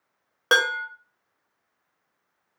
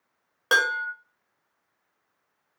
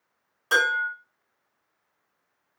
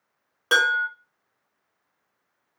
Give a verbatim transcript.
(no speech)